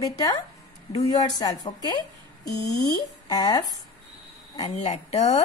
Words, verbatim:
beta? Do yourself, okay? E, F and letter